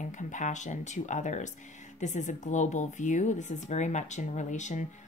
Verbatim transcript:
and compassion to others. This is a global view. This is very much in relation